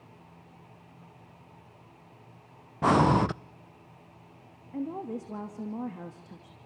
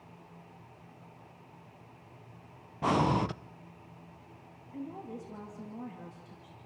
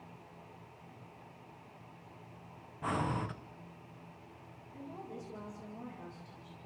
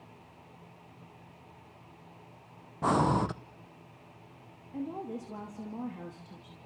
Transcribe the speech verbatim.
And all this while Sir Morehouse touched